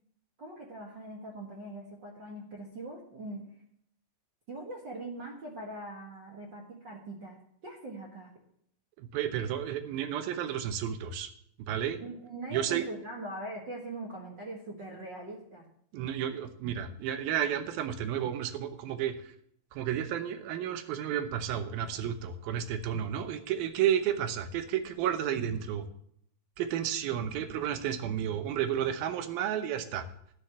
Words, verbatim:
¿cómo que trabajar en esta compañía de hace cuatro años? Pero si vos, si vos no servís más que para repartir cartitas, ¿qué haces acá? Perdón, no hace falta los insultos, ¿vale? No yo sé... insultando, a ver, estoy haciendo un comentario súper realista. No, yo, mira, ya, ya, ya empezamos de nuevo, hombre, es como, como que... Como que diez años pues no habían pasado en absoluto con este tono, ¿no? ¿Qué, qué, qué pasa? ¿Qué, qué, ¿Qué guardas ahí dentro? ¿Qué tensión? ¿Qué problemas tienes conmigo? Hombre, pues lo dejamos mal y ya está.